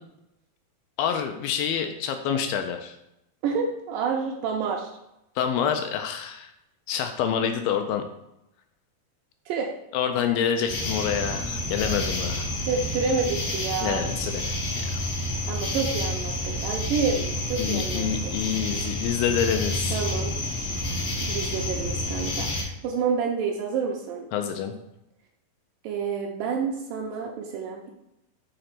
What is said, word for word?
Ar bir şeyi çatlamış derler. Ar, damar. Damar, ah. Şah damarıydı da oradan. Tüh. Oradan gelecektim oraya. Gelemedim ha. Tüh, süremedik ya. Evet, süremedik ya. Ama çok iyi anlattın. Belki çok iyi anlattın. İyi, biz de deriniz. Tamam. Biz de deriniz kanka. O zaman bendeyiz. Hazır mısın? Hazırım. Ee, ben sana mesela